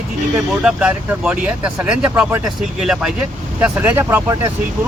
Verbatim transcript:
जी काही board of director body आहे त्या सगळ्यांच्या प्रॉपर्ट्या सील केल्या पाहिजे. त्या सगळ्याच्या प्रॉपर्ट्या सील करून